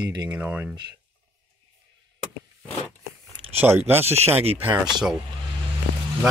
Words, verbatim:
leading in orange. So that's a shaggy parasol.